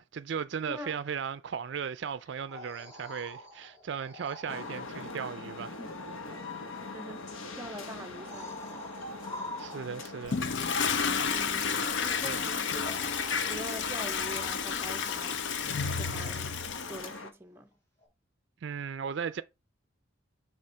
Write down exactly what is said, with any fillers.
就只有真的非常非常狂热的，像我朋友那种人才会专门挑下雨天去钓鱼吧。钓到大鱼上。是的，是的。除了钓鱼啊，还有啥喜欢做的事情吗？嗯，我在家。